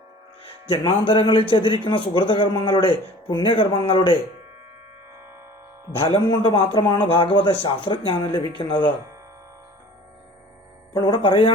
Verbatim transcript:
ജന്മാന്തരങ്ങളിൽ ചെയ്തിരിക്കുന്ന സുഹൃതകർമ്മങ്ങളുടെ പുണ്യകർമ്മങ്ങളുടെ ഫലം കൊണ്ട് മാത്രമാണ് ഭാഗവത ശാസ്ത്രജ്ഞാനം ലഭിക്കുന്നത്. അപ്പോൾ ഇവിടെ പറയുകയാണ്,